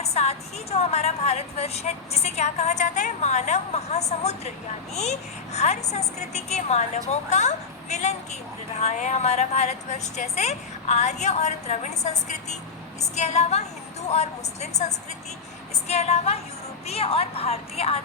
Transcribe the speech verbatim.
साथ ही जो हमारा भारतवर्ष है, जिसे क्या कहा जाता है, मानव महासमुद्र, यानी हर संस्कृति के मानवों का मिलन केंद्र रहा है हमारा भारतवर्ष। जैसे आर्य और द्रविड़ संस्कृति, इसके अलावा हिंदू और मुस्लिम संस्कृति, इसके अलावा यूरोपीय और भारतीय